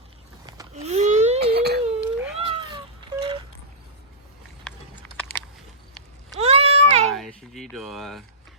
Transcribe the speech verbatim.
Bye, Shijidor.